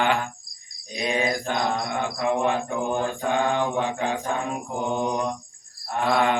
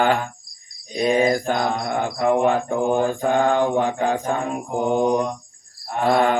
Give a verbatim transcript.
เอสาภะคะวะโตสาวกสังโฆอา